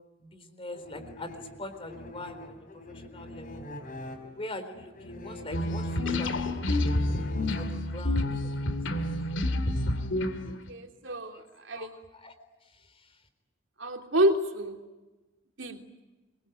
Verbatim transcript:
business, like at this point that you are on the professional level? Where are you looking? What's like what fields are you looking for the brand, for the business? Okay, so I I would want to be